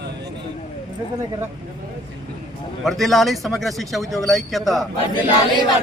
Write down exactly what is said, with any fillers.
వర్ధిల్లాలి సమగ్ర శిక్ష ఉద్యోగుల ఐక్యత.